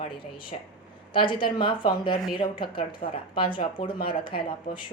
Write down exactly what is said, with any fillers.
મળી રહી છે. તાજેતરમાં ફાઉન્ડર નીરવ ઠક્કર દ્વારા પાંજરાપોળમાં રખાયેલા પશુ